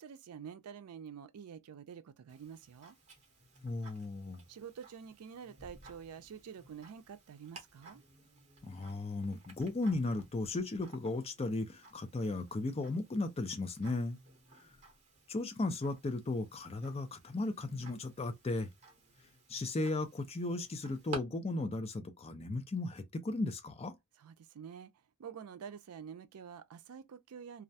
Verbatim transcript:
トレスやメンタル面にもいい影響が出ることがありますよ。おー。仕事中に気になる体調や集中力の変化ってありますか？あーあの午後になると集中力が落ちたり肩や首が重くなったりしますね。長時間座ってると体が固まる感じもちょっとあって、姿勢や呼吸を意識すると午後のだるさとか眠気も減ってくるんですか？そうですね。午後のだるさや眠気は浅い呼吸や